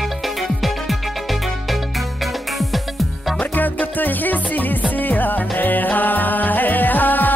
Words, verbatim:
markaad gurtay xiisihiisiya